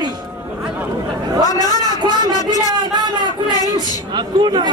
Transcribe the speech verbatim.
Wameona kwamba bila wamama hakuna nchi. Hakuna.